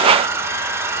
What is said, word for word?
(no speech)